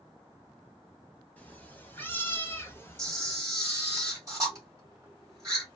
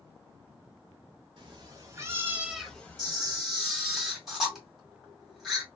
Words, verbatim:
(no speech)